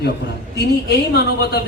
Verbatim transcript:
অপরাধ। তিনি এই মানবতা